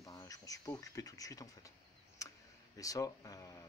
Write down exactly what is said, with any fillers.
ben, je m'en suis pas occupé tout de suite en fait. Et ça, euh,